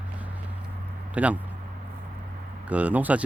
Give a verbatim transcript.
그냥 그 농사